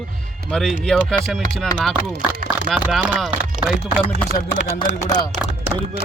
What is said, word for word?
మరి ఈ అవకాశం ఇచ్చిన నాకు, నా గ్రామ రైతు కమిటీ సభ్యులకు అందరికీ కూడా పేరు